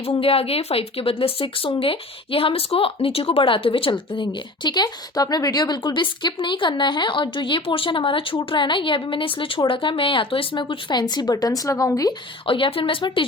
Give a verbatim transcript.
होंगे, आगे फाइव के बदले सिक्स होंगे, ये हम इसको नीचे को बढ़ाते हुए चलते रहेंगे। ठीक है, तो आपने वीडियो बिल्कुल भी स्किप नहीं करना है। और जो ये पोर्शन हमारा छूट रहा है ना, ये अभी मैंने इसलिए छोड़ रखा है, मैं या तो इसमें कुछ फैंसी बटन्स लगाऊंगी और या फिर मैं इसमें